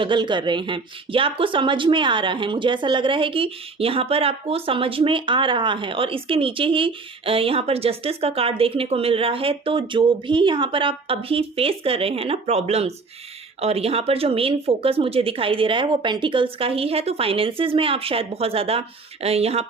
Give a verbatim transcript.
Struggle कर रहे हैं या आपको समझ में आ रहा है। मुझे ऐसा लग रहा है कि यहाँ पर आपको समझ में आ रहा है और इसके नीचे ही यहाँ पर जस्टिस का कार्ड देखने को मिल रहा है। तो जो भी यहाँ पर आप अभी फेस कर रहे हैं ना प्रॉब्लम्स, और यहाँ पर जो मेन फोकस मुझे दिखाई दे रहा है वो पेंटिकल्स का ही है। तो फाइनेंसेस में आप शायद बहुत ज़्यादा यहाँ